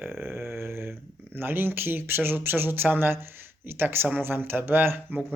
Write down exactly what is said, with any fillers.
na linki przerzucane i tak samo w M T B mógłbym